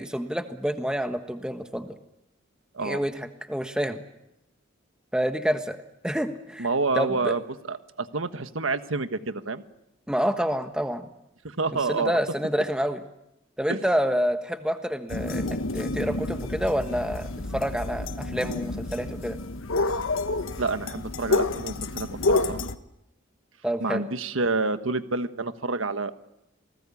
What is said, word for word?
يصب لك كوبايه ميه على اللابتوب، يلا اتفضل. ايه اه. ويضحك، هو مش فاهم. فدي كارثه. ما هو طب هو بص، اصلا انت تحسهم عيال سمكه كده، فاهم؟ ما اه طبعا طبعا. السن ده اه. السن ده رخم قوي. طب انت تحب اكتر ال- انك ت- تقرا كتب وكده، ولا تتفرج على افلام ومسلسلات وكده؟ لا، انا احب اتفرج على افلام ومسلسلات اكتر بصراحه. طب ما حلو. عنديش آه، طولة بال ان انا اتفرج على